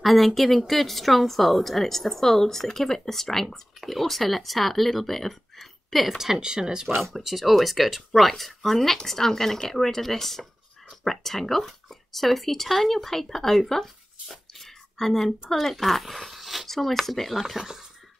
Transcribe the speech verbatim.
and then giving good strong folds, and it's the folds that give it the strength. It also lets out a little bit of bit of tension as well, which is always good. Right, and next I'm going to get rid of this rectangle. So if you turn your paper over and then pull it back, it's almost a bit like a